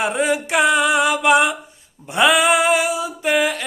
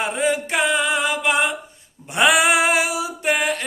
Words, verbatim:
Kaaba